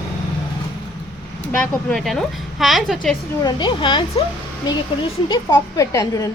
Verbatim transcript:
Back open పెట్టాను. Hands వచ్చేసి చూడండి, హ్యాండ్స్ మీకు ఇక్కడ చూస్తుంటే పఫ్ పెట్టాను చూడండి.